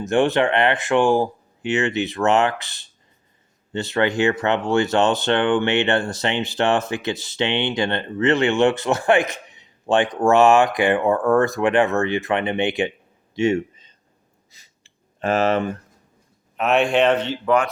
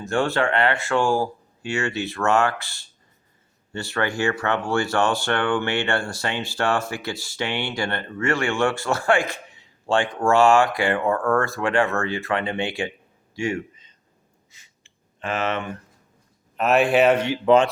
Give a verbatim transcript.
Those are actual, here, these rocks. This right here probably is also made out of the same stuff. It gets stained and it really looks like, like rock or earth, whatever you're trying to make it do. Um, I have bought